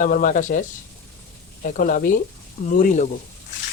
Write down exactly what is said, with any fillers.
আমার মাখা শেষ, এখন আমি মুড়ি নেব।